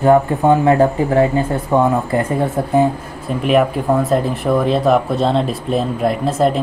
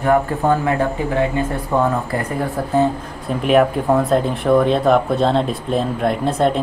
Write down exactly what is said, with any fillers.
जो आपके फ़ोन में एडेप्टिव ब्राइटनेस है इसको ऑन ऑफ कैसे कर सकते हैं। सिंपली आपकी फ़ोन सेटिंग शो हो रही है तो आपको जाना डिस्प्ले एंड ब्राइटनेस सेटिंग।